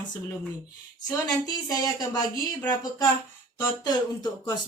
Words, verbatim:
sebelum ni. So nanti saya akan bagi berapakah total untuk kos